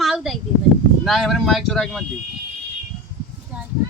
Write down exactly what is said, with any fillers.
माल देख दे भाई ना हमरे माइक चुरा के मत दी